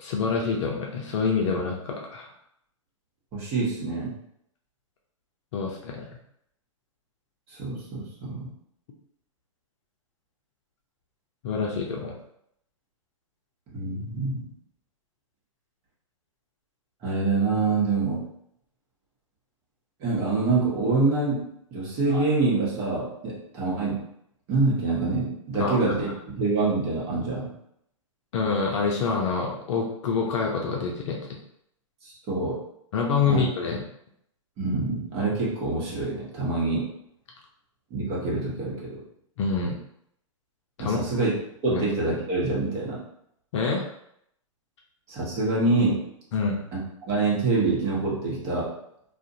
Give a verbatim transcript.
素晴らしいと思うね。そういう意味でもなんか、そうですね。素晴らしいと思う。うん。あれだな、でも、なんかあの、なんか女、女性芸人がさ、でたまに、なんだっけ、なんかね、だけあ、が出てる番組みたいなのあんじゃん。うん、あれでしょ、あの、大久保佳代子とか出てるやつ。そあの番う、あ、組いいよね。うん、あれ結構面白いよね。たまに見かけるときあるけど。うん。たまさすがに撮ってきただけあるじゃんみたいな。えさすがに、うん。長年テレビで生き残ってきた